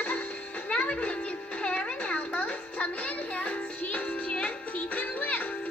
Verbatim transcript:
Now we're going to do hair and elbows, tummy and hips, cheeks, chin, teeth, and lips.